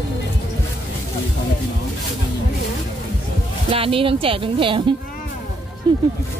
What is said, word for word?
ร้านนี้ทั้งแจกทั้งแถม